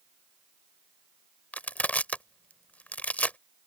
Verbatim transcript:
(no speech)